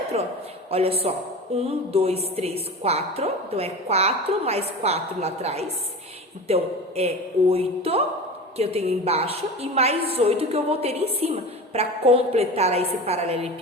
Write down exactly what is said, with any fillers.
Olha só, um, dois, três, quatro. Então, é quatro mais quatro lá atrás. Então, é oito que eu tenho embaixo e mais oito que eu vou ter em cima, para completar aí esse paralelepípedo.